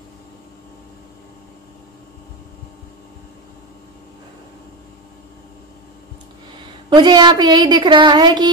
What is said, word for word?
मुझे यहाँ पे यही दिख रहा है कि